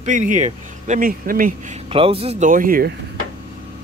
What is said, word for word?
in here. Let me let me close this door here.